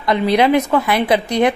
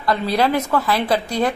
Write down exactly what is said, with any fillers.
अलमीरा में इसको हैंग करती है।